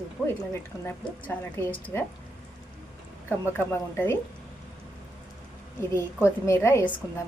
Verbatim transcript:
సూపు ఇట్లా పెట్టుకున్నప్పుడు చాలా టేస్ట్గా కమ్మ కమ్మగా ఉంటుంది. ఇది కొత్తిమీర వేసుకుందాం.